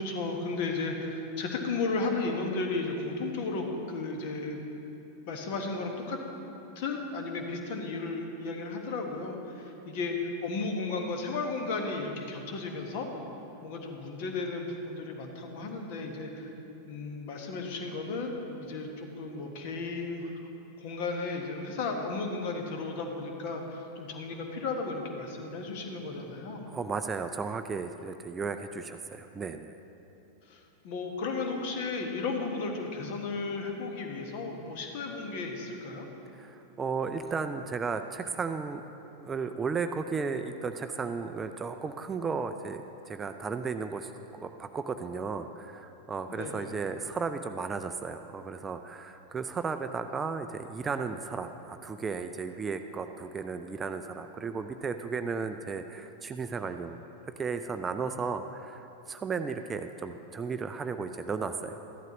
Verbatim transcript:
그쵸. 근데 이제 재택근무를 하는 인원들이 이제 공통적으로 그 이제 말씀하신 거랑 똑같은 아니면 비슷한 이유를 이야기를 하더라고요. 이게 업무 공간과 생활 공간이 이렇게 겹쳐지면서 뭔가 좀 문제되는 부분들이 많다고 하는데 이제 음 말씀해 주신 거는 이제 쪼끔 뭐 개인 공간에 이제 회사 업무 공간이 들어오다 보니까 좀 정리가 필요하다고 이렇게 말씀을 해 주시는 거잖아요. 어 맞아요. 정확하게 이렇게 요약해 주셨어요. 네네. 뭐 그러면 혹시 이런 부분을 좀 개선을 해 보기 위해서 뭐 시도해 본 게 있을까요? 어 일단 제가 책상을 원래 거기에 있던 책상을 쪼끔 큰 거 이제 제가 다른 데 있는 곳으로 바꿨거든요. 어 그래서 네네. 이제 서랍이 좀 많아졌어요. 어 그래서 그 서랍에다가 이제 일하는 서랍 아 두 개 이제 위에 것 두 개는 일하는 서랍 그리고 밑에 두 개는 제 취미생활용 이렇게 해서 나눠서 처음에는 이렇게 좀 정리를 하려고 이제 넣어 놨어요.